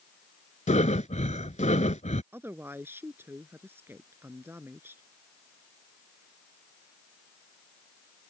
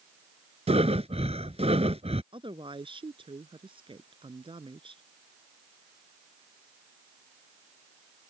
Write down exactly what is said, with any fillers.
Otherwise she too had escaped undamaged.